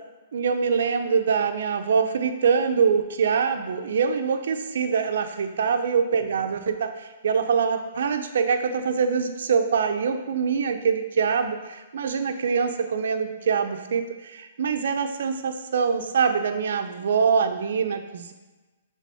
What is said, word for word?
E eu me lembro da minha avó fritando o quiabo e eu enlouquecida, ela fritava e eu pegava, eu fritava, e ela falava: "Para de pegar que eu estou fazendo isso para o seu pai", e eu comia aquele quiabo, imagina criança comendo quiabo frito, mas era a sensação, sabe, da minha avó ali na cozinha.